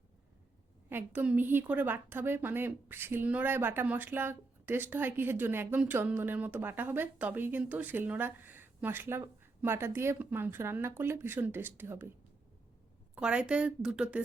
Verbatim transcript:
একদম মিহি করে বাটতে হবে, মানে শিলনোড়ায় বাটা মশলা টেস্ট হয় কিসের জন্য, একদম চন্দনের মতো বাটা হবে, তবেই কিন্তু শিলনোড়া মশলা বাটা দিয়ে মাংস রান্না করলে ভীষণ টেস্টি হবে। কড়াইতে দুটো